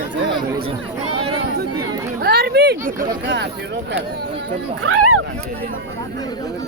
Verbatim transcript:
Arvin!